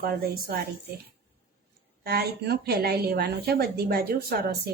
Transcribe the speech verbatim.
કરી દઈશું આ રીતે. આ રીતનું ફેલાઈ લેવાનું છે બધી બાજુ સરસ.